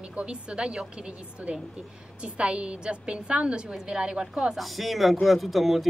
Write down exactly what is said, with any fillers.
visto dagli occhi degli studenti. Ci stai già pensando? Ci vuoi svelare qualcosa? Sì, ma è ancora tutto molto